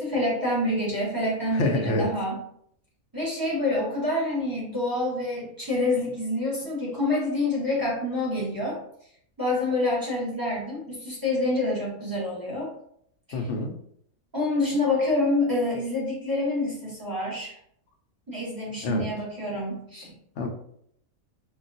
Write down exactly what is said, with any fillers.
Felekten Bir Gece, Felekten Bir Gece Evet. Daha. Ve şey böyle o kadar hani doğal ve çerezlik izliyorsun ki komedi deyince direkt aklıma o geliyor. Bazen böyle açar izlerdim. Üst üste izleyince de çok güzel oluyor. Hı hı. Onun dışında bakıyorum e, izlediklerimin listesi var. Ne izlemişim diye Evet. bakıyorum. Ha,